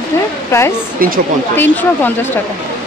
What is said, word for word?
Price তিনশো পঞ্চাশ তিনশো পঞ্চাশ টাকা।